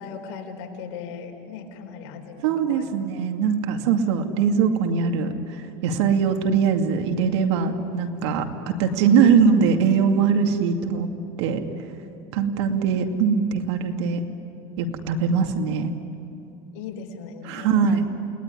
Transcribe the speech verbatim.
材を変えるだけで、ね、かなり味もそうですね。なんかそうそう、冷蔵庫にある野菜をとりあえず入れればなんか形になるので栄養もあるしと思って簡単で、うん、手軽でよく食べますね。いいですよね。はい。